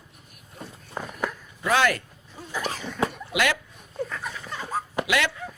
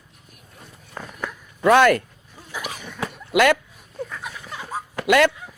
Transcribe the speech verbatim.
right left left